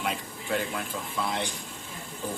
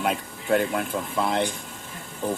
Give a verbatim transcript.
My credit went from five oh